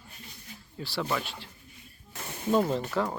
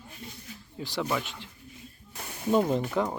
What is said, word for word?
І все бачить. Новинка.